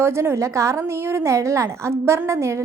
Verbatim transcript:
പ്രയോജനമില്ല, കാരണം നീ ഒരു നിഴലാണ്, അക്ബറിൻ്റെ നിഴൽ